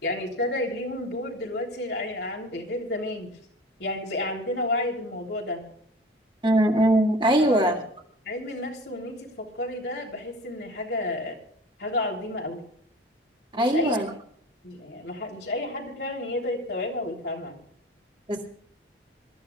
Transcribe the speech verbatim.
يعني ابتدى ليهم دور دلوقتي ع- عن غير زمان. يعني بقى عندنا وعي بالموضوع ده. امم ايوه. علم النفس وان انت تفكري ده، بحس ان حاجه حاجه عظيمه قوي. مش اي ايوه يعني ما ح- مش اي حد فعلا يقدر يستوعبها ويفهمها. بس